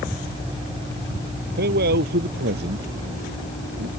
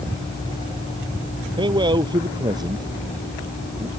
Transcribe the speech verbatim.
Farewell to the present.